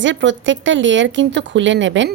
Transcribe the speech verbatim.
যে প্রত্যেকটা লেয়ার কিন্তু খুলে নেবেন।